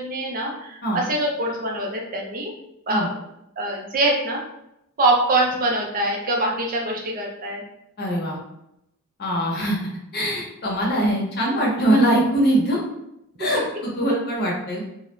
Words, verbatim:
ना, हां. असे कोट्स बनवलेत त्यांनी अ, हां. अ, जे आहेत ना, पॉपकॉर्न्स बनवतायत किंवा बाकीच्या गोष्टी करतायत. अरे वाह! हां. कमाल आहे. छान वाटलं मला ऐकून एकदम. कुतूहल पण वाटतंय.